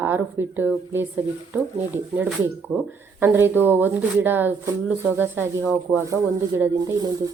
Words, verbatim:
ಆರು ಫೀಟ್ ಪ್ಲೇಸಲ್ಲಿಟ್ಟು ನೆಡಿ ನೆಡಬೇಕು. ಅಂದರೆ ಇದು ಒಂದು ಗಿಡ ಫುಲ್ಲು ಸೊಗಸಾಗಿ ಹೋಗುವಾಗ ಒಂದು ಗಿಡದಿಂದ ಇನ್ನೊಂದು